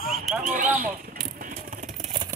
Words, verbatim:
Carlos Ramos.